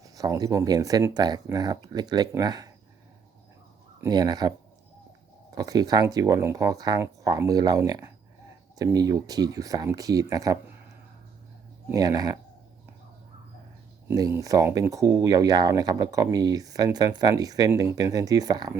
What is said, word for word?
สองที่ผมเห็นเส้นแตกนะครับเล็กๆนะเนี่ยนะครับก็คือข้างจีวรหลวงพ่อข้างขวามือเราเนี่ยจะมีอยู่ขีดอยู่สามขีดนะครับเนี่ยนะฮะหนึ่งสองเป็นคู่ยาวๆนะครับแล้วก็มีเส้นสั้นๆอีกเส้นหนึ่งเป็นเส้นที่สาม